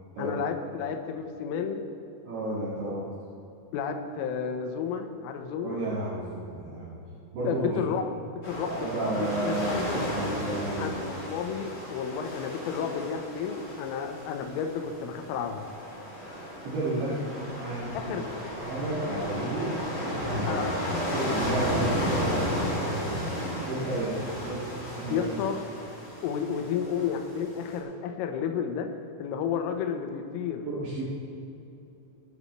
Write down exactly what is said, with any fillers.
انا قول. لعبت لعبت بيبسي مان. اه لعبتها برضه. لعبت آه، زوما، عارف اه زوما؟ يا لهوي زوما، يا لهوي. آه، برضه بيت ش- الرعب، بيت الرعب دي بجد. انا والله والله انا بيت الرعب دي يا حسين، انا انا بجد كنت بخاف العبها. كده بالله. اخر عمرك ما عجبني آه، يا اسطى، و- ودين امي يا حسين، اخر اخر ليفل ده اللي هو الراجل اللي بيطير.